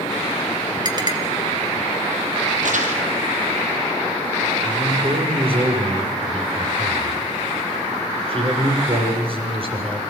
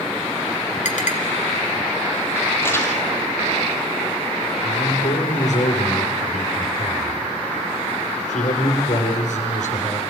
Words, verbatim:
She had new clothes and just about